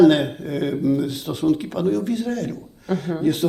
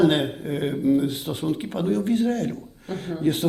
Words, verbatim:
Stosunki panują w Izraelu. Mhm. Jest to